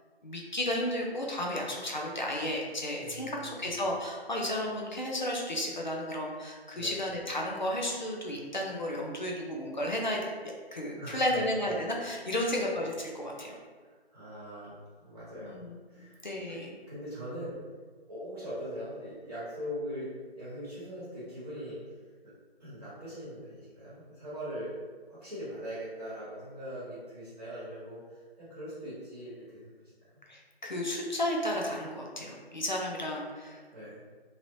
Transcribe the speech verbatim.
믿기가 힘들고 다음에 약속 잡을 때 아예 이제 생각 속에서 '아 이 사람은 캔슬할 수도 있으니까 나는 그럼 그 네. 시간에 다른 거 할 수도 있다.'는 걸 염두에 두고 뭔가를 해 놔야 되 그 '플랜을 해 놔야 되나?' 이런 생각까지 들 것 같아요. 아 맞아요. 음 그 네. 근데 저는 어 혹시 어떠세요? 이 약속을 약속이 취소됐을 때 기분이 나쁘신 편이신가요? 그 '사과를 확실히 받아야겠다.'라고 생각이 드시나요? 아니면 뭐 '그냥 그럴 수도 있지.' 이렇게 생각하시나요? 그 숫자에 따라 다른 것 같아요. 이 사람이랑 네.